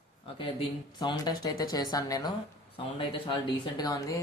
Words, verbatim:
Okay, దీని sound test అయితే చేశాను నేను. సౌండ్ అయితే చాలా డీసెంట్గా ఉంది.